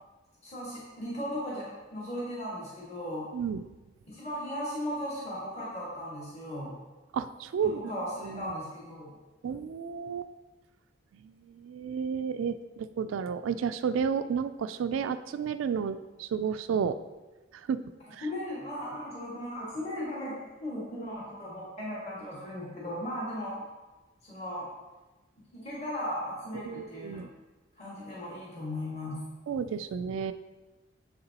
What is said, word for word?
そのし離島とかじゃ除いてなんですけど、うん。一番東も確か北海道だったんですよ。あ、そうなんどこか忘れたんですけど、おー。へえ、え、どこだろう。あ、じゃあ、それを、なんか、それ集めるのすごそ集める、まあ、なんかその、その集めるために行くのはちょっともったいない感じはするんですけど、まあでも、その、行けたら集う。めるっていううん。感じでもいいと思います。そうですね。